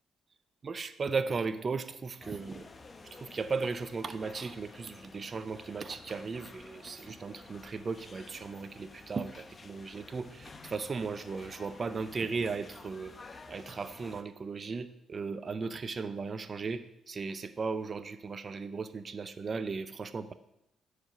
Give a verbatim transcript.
Moi, je suis pas d'accord avec toi. Je trouve que je trouve qu'il n'y a pas de réchauffement climatique, mais plus des changements climatiques qui arrivent. Et c'est juste un truc de notre époque qui va être sûrement réglé plus tard avec la technologie et tout. De toute façon, moi, je vois, je vois pas d'intérêt à être euh, à être à fond dans l'écologie. Euh, à notre échelle, on va rien changer. C'est c'est pas aujourd'hui qu'on va changer les grosses multinationales et franchement pas.